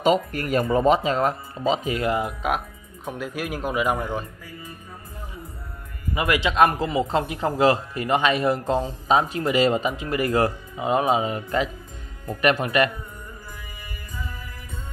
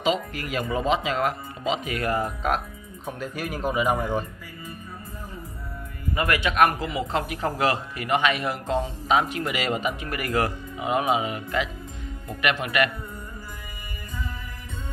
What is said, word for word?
tốt chuyên dòng robot nha các bác. Robot thì uh, có không thể thiếu những con đợi đông này rồi. Nói về chất âm của một không chín không G thì nó hay hơn con tám chín mươi D và tám chín mươi D G, đó là cái một trăm phần trăm.